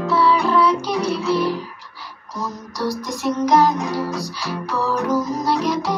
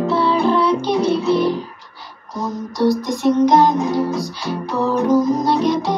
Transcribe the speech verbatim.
¿Para qué vivir juntos desengaños por una que